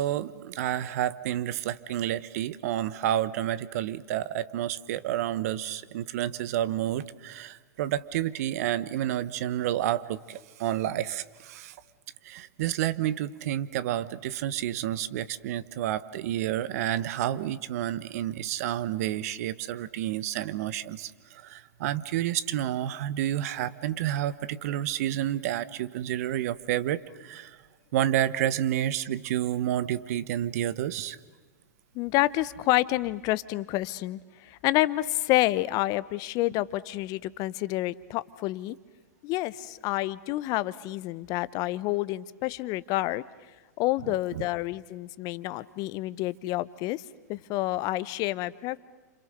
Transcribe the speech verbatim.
So, I have been reflecting lately on how dramatically the atmosphere around us influences our mood, productivity, and even our general outlook on life. This led me to think about the different seasons we experience throughout the year and how each one, in its own way, shapes our routines and emotions. I'm curious to know, do you happen to have a particular season that you consider your favorite? One that resonates with you more deeply than the others? That is quite an interesting question, and I must say I appreciate the opportunity to consider it thoughtfully. Yes, I do have a season that I hold in special regard, although the reasons may not be immediately obvious before I share my preference.